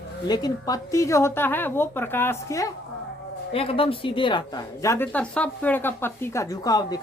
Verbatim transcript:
लेकिन पत्ती जो होता है वो प्रकाश के एकदम सीधे रहता है। ज्यादातर सब पेड़ का पत्ती का झुकाव दिख